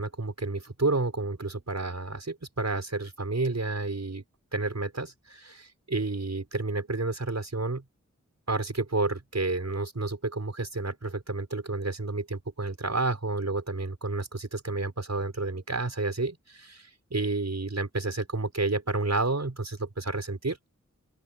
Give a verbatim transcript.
como que en mi futuro, como incluso para así, pues, para hacer familia y tener metas, y terminé perdiendo esa relación, ahora sí que porque no no supe cómo gestionar perfectamente lo que vendría siendo mi tiempo con el trabajo, luego también con unas cositas que me habían pasado dentro de mi casa y así, y la empecé a hacer como que ella para un lado, entonces lo empecé a resentir.